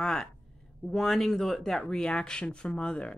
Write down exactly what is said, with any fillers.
not wanting the, that reaction from others.